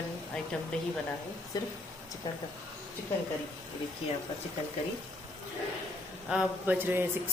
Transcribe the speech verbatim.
Item नहीं बना है, सिर्फ चिकन का चिकन करी। देखिए यहाँ पर चिकन करी। अब बज रहे हैं सिक्स